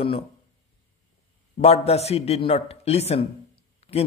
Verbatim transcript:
জন্য, but the sea did not listen.